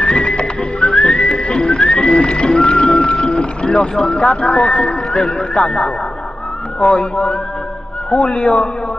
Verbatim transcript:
Los capos del tango. Hoy, Julio